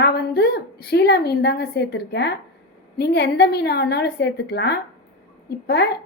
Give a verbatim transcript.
நான் வந்து ஷீலா மீன் தாங்க சேர்த்துருக்கேன். நீங்கள் எந்த மீன் வேணாலும் சேர்த்துக்கலாம். இப்போ